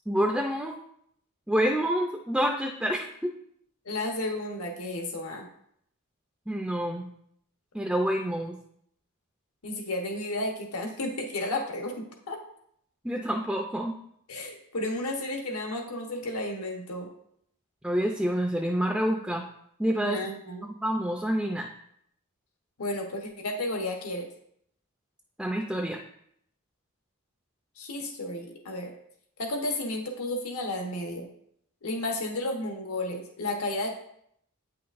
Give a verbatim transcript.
¿Voldemort? ¿Voldemort? Dorchester. La segunda, ¿qué es eso, ah? No, era Weymouth. Ni siquiera tengo idea de qué tal, de qué era la pregunta. Yo tampoco. Pero es una serie que nada más conoce el que la inventó. Oye, sí, una serie más rebuscada. Ni para decir que son famosas ni nada. Bueno, pues ¿qué categoría quieres? Dame historia. History. A ver, ¿qué acontecimiento puso fin a la Edad Media? La invasión de los mongoles, la caída de